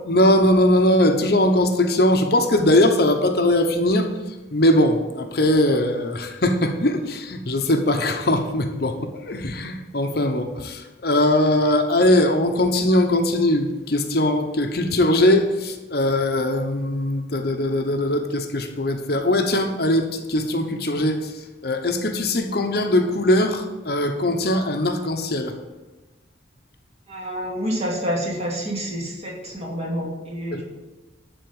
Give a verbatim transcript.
Non, non, non, non, non, elle est toujours en construction. Je pense que d'ailleurs, ça va pas tarder à finir. Mais bon, après, euh, je sais pas quand, mais bon. Enfin bon. Euh, allez, on continue, on continue. Question que- culture G. Euh, tadadadadadadad, Qu'est-ce que je pourrais te faire? Ouais, tiens, allez, petite question culture G. Euh, est-ce que tu sais combien de couleurs euh, contient un arc-en-ciel? Euh, oui, ça c'est assez facile, c'est sept normalement. Et